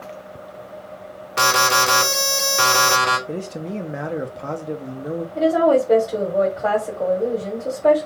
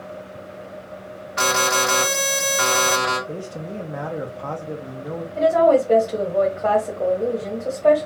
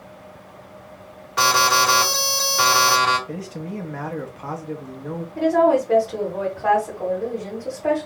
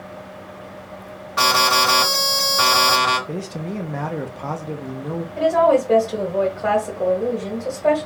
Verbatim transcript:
It is to me a matter of positively no... It is always best to avoid classical illusions, especially